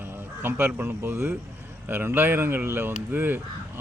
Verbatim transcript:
compare பண்ணும்போது ரெண்டாயிரங்களில் வந்து